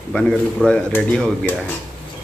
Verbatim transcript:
बन करके पूरा रेडी हो गया है।